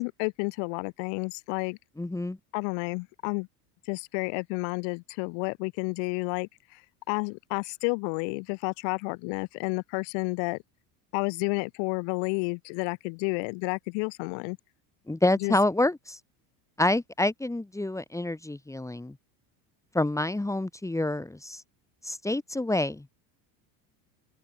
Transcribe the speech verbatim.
I'm open to a lot of things. Like, Mhm. I don't know. I'm just very open minded to what we can do. Like, I I still believe if I tried hard enough and the person that I was doing it for believed that I could do it, that I could heal someone. That's how Just it works. I I can do an energy healing from my home to yours, states away.